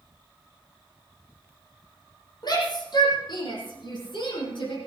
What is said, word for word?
Mister Enos, you seem to be